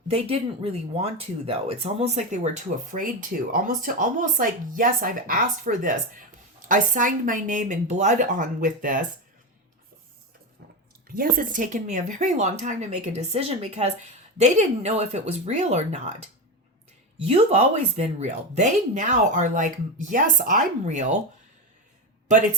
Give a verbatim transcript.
They didn't really want to, though. It's almost like they were too afraid to. Almost to almost like, yes, I've asked for this. I signed my name in blood on with this. Yes, it's taken me a very long time to make a decision because they didn't know if it was real or not. You've always been real. They now are like, yes, I'm real, but it's